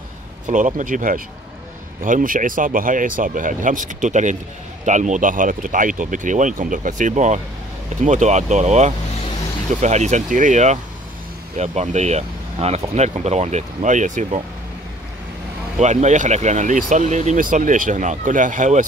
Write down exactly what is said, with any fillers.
فلورات ما تجيبهاش. هاي مش عصابه، هاي عصابه. هذه هم سكتوا تاع تاع المظاهره كنتوا تعيطوا بكري، وينكم دركا؟ سي بون تموتوا على الدوره. واه جيتوا فيها لي زانتيريه يا بانديه. انا فقنا لكم بروانديتكم. هيا سي بون. واحد ما يخلق لنا اللي يصلي اللي ما يصليش لهنا، كلها حواس.